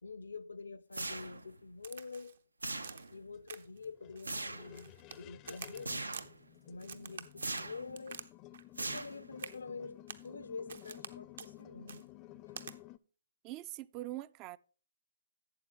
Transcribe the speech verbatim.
Um dia eu poderia fazer futevôlei e o outro dia eu poderia fazer mais um dia de futevôlei. Eu poderia fazer pelo menos duas vezes na semana. E se por um acaso